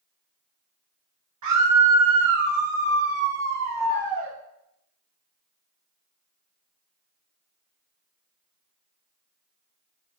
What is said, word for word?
(no speech)